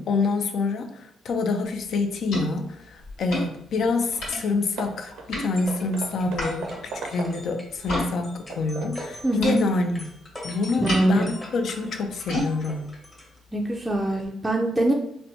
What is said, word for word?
Ondan sonra tavada hafif zeytinyağı, e, biraz sarımsak, bir tane sarımsağı böyle küçüklerinde de sarımsak koyuyorum. Hı-hı. Bir de nane. Bunu ben karışımı çok seviyorum. Ne güzel. Ben denip